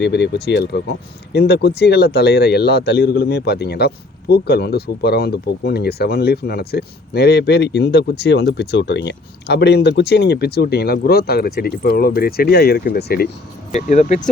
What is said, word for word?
பெரிய பெரிய குச்சிகள் இருக்கும். இந்த குச்சிகளில் தலையிற எல்லா தளிர்களுமே பார்த்தீங்கன்னா பூக்கள் வந்து சூப்பராக வந்து பூக்கும். நீங்கள் செவன் லீஃப் நினச்சி நிறைய பேர் இந்த குச்சியை வந்து பிச்சு விட்டுறீங்க. அப்படி இந்த குச்சியை நீங்கள் பிச்சு விட்டிங்கன்னா குரோத் ஆகிற செடி இப்போ இவ்வளோ பெரிய செடியாக இருக்குது இந்த செடி. இதை பிச்சு